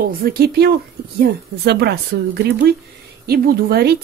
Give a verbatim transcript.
Закипел, я забрасываю грибы и буду варить